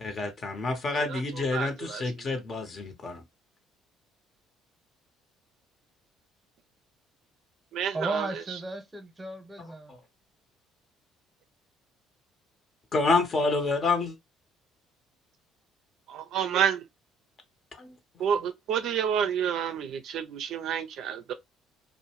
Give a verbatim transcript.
حقیقتا من فقط الان دیگه تو جدیدن تو منظورش چیه؟ سکرت بازی میکنم. آقا مهرانش. هشتاد و هشت چهل و چهار بزن. کنم فالو برم. آقا من خود یه بار دیگه به من میگه چه گوشیم هنگ کرده.